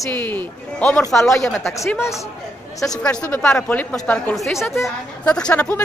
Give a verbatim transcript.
όμορφα λόγια μεταξύ μας. Σας ευχαριστούμε πάρα πολύ που μας παρακολουθήσατε. Θα τα ξαναπούμε.